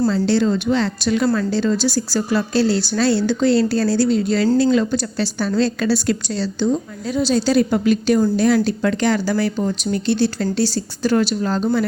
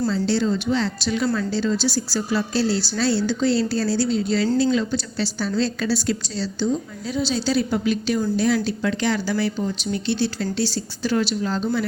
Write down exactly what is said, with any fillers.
Monday రోజు యాక్చువల్గా Monday రోజు సిక్స్ ఓ క్లాక్కే లేచిన. ఎందుకు ఏంటి అనేది వీడియో ఎండింగ్ లోపు చెప్పేస్తాను, ఎక్కడ స్కిప్ చేయొద్దు. మండే రోజు అయితే రిపబ్లిక్ డే ఉండే అంటే ఇప్పటికే అర్థమైపోవచ్చు మీకు. ఇది ట్వంటీ సిక్స్త్ రోజు వ్లాగ్. మన